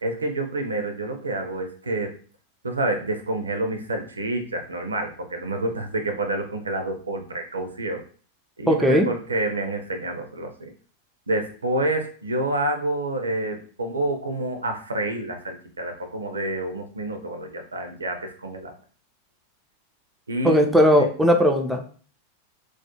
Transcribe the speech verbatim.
Es que yo primero, yo lo que hago es que, tú sabes, descongelo mis salchichas, normal, porque no me gusta así que ponerlo congelado por precaución. Ok. Y es porque me han enseñado a hacerlo así. Después yo hago, eh, pongo como a freír la salchicha, después como de unos minutos cuando ya está ya descongelada. Ok, Y, pero eh, una pregunta.